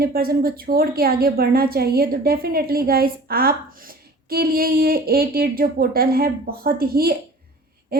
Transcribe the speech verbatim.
person को छोड़ के आगे बढ़ना चाहिए, तो डेफिनेटली गाइस आप के लिए ये एट एट जो पोर्टल है बहुत ही